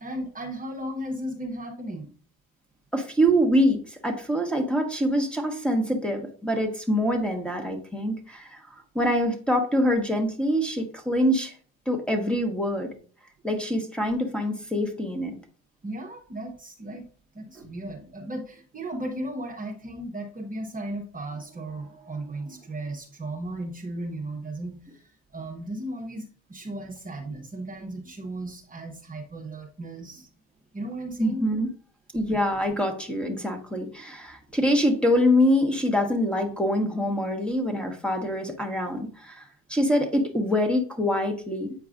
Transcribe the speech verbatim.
And and how long has this been happening? A few weeks. At first, I thought she was just sensitive, but it's more than that, I think. When I talked to her gently, she clinched to every word, like she's trying to find safety in it. Yeah, that's like that's weird. Uh, But you know, but you know what? I think that could be a sign of past or ongoing stress, trauma in children. You know, doesn't um, doesn't always show as sadness. Sometimes it shows as hyper alertness. You know what I'm saying? Hmm. Yeah, I got you exactly. Today, she told me she doesn't like going home early when her father is around. She said it very quietly.